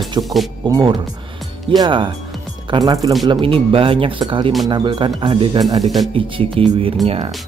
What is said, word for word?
cukup umur. Ya, karena film-film ini banyak sekali menampilkan adegan-adegan Ichi Kiwirnya.